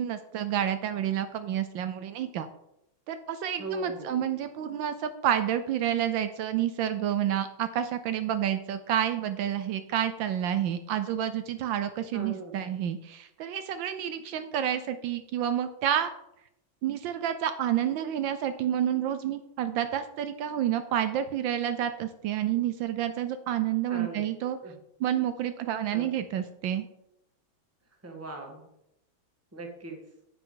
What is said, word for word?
नसतं, गाड्या त्यावेळेला कमी असल्यामुळे नाही का. तर असं हो, एकदमच अ, हो. म्हणजे पूर्ण असं पायदळ फिरायला जायचं, निसर्ग म्हणा, आकाशाकडे बघायचं, काय बदल आहे, काय चाललं आहे, आजूबाजूची झाडं कशी दिसत हां. आहे. तर हे सगळे निरीक्षण करायसाठी किंवा मग त्या निसर्गाचा आनंद घेण्यासाठी म्हणून रोज मी अर्धा तास तरी का होईना पायदळ फिरायला जात असते आणि निसर्गाचा जो आनंद म्हणता येईल तो हां. मनमोकळेपणाने घेत असते. वॉव! नक्कीच.